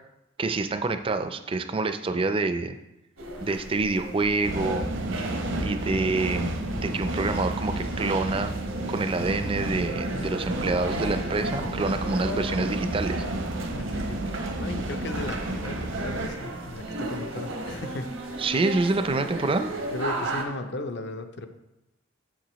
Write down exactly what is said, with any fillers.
que sí están conectados, que es como la historia de, de este videojuego y de, de que un programador como que clona con el A D N de, de los empleados de la empresa, clona como unas versiones digitales. Ay, creo que es de la primera temporada. Sí, eso es de la primera temporada. Creo que sí, no me acuerdo la verdad, pero